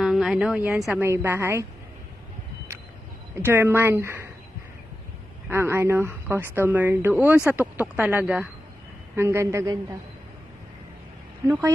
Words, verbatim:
Ang ano, yan sa may bahay. German. Ang ano, customer. Doon sa tuktok talaga. Ang ganda-ganda. Ano kaya?